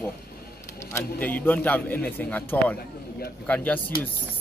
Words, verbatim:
and you don't have anything at all, you can just use